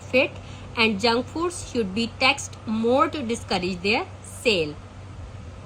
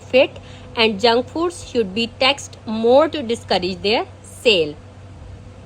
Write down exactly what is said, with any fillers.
fit, and junk foods should be taxed more to discourage their sale.